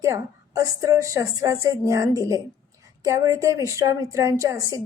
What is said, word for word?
त्या अस्त्र शस्त्राचे ज्ञान दिले. त्यावेळी ते विश्वामित्रांच्या सिद्ध